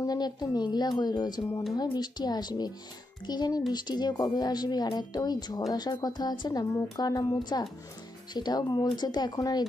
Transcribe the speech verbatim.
জানি একটা মেঘলা হয়ে রয়েছে, মনে হয় বৃষ্টি আসবে, কি জানি বৃষ্টি যে কবে আসবে। আর একটা ওই ঝড় আসার কথা আছে না, মোকা না মোচা, সেটাও বলছে তো এখন আর